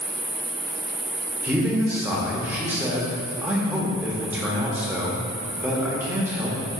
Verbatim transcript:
Heaving a sigh, she said, "I hope it will turn out so, but I can't help it.